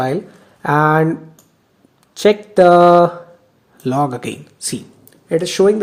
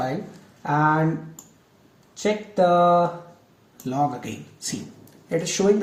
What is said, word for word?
file and check the log again. See, it is showing